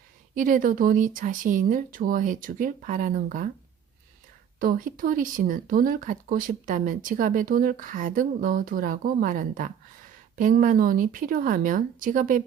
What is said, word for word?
이래도 돈이 자신을 좋아해 주길 바라는가? 또 히토리 씨는 돈을 갖고 싶다면 지갑에 돈을 가득 넣어두라고 말한다. 백만 원이 필요하면 지갑에